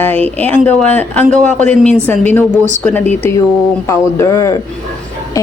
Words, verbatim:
Ay, eh ang gawa ang gawa ko din minsan, binubuhos ko na dito yung powder.